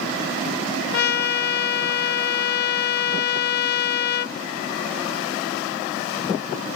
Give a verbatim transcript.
(no speech)